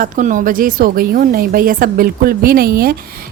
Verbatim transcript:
रात को नौ बजे ही सो गई हूँ। नहीं भाई, ऐसा बिल्कुल भी नहीं है।